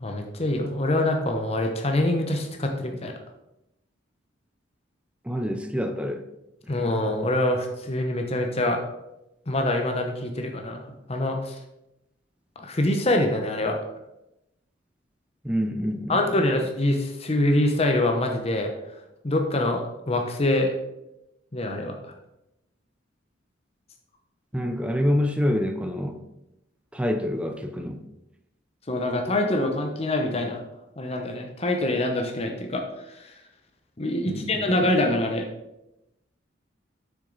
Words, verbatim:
あ、めっちゃいいよ。俺はなんかもうあれチャネリングとして使ってるみたいな。マジで好きだったあれ。もう俺は普通にめちゃめちゃ、まだ未だに聞いてるかな。あの、フリースタイルだね、あれは。うんうんアンドレのフリーフリースタイルはマジで、どっかの惑星ね、あれは。うん。なんかあれが面白いよね、このタイトルが曲の。そう、だからタイトルは関係ないみたいな、あれなんだよね。タイトル選んでほしくないっていうか、い一連の流れだからね。